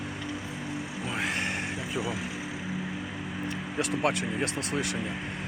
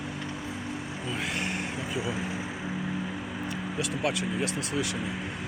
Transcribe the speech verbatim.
Ой, як його, яснобачення, яснослишання.